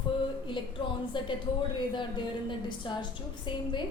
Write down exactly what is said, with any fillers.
electrons, the cathode rays are there in the discharge tube. Same way